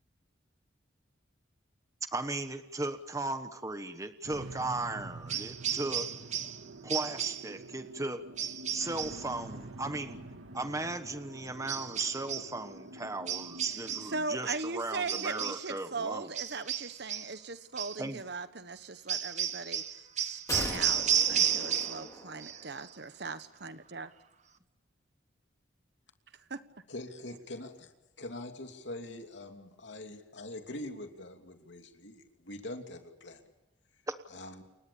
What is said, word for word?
I mean, it took concrete, it took iron, it took plastic, it took cell phone. I mean, imagine the amount of cell phone towers that are so just are you around saying America. That we should fold? Alone. Is that what you're saying? Is just fold and, and give up, and let's just let everybody spin out into a slow climate death or a fast climate death? can, can, can, I, can I just say um, I I agree with uh, with Wesley. We don't have a plan. Um,